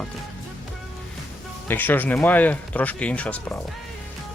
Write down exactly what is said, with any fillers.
Якщо ж немає, трошки інша справа.